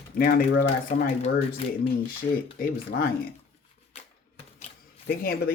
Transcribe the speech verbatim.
Now they realize somebody's words didn't mean shit. They was lying. They can't believe